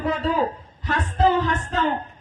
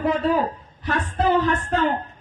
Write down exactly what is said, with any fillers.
하స్తాం 하స్తాం